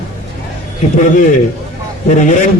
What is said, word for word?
இப்பொழுது ஒரு இரண்டு